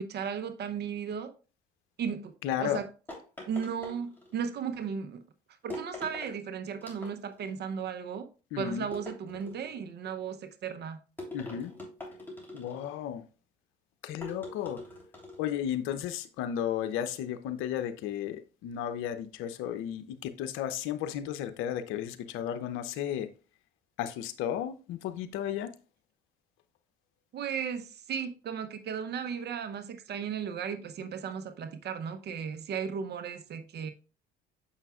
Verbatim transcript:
escuchar algo tan vívido y, o sea, Claro. no no es como que mi porque uno sabe diferenciar cuando uno está pensando algo, cuando es la Ujú. voz de tu mente y una voz externa. Ujú. Guau, qué loco. Oye, y entonces cuando ya se dio cuenta ella de que no había dicho eso y, y que tú estabas cien por ciento certera de que habías escuchado algo, ¿no se asustó un poquito ella? Pues sí, como que quedó una vibra más extraña en el lugar y pues sí empezamos a platicar, ¿no? Que sí hay rumores de que